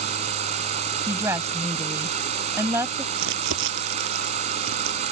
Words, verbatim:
He dressed moodily, and left the